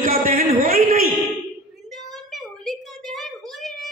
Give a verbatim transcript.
का दहन हो ही नहीं।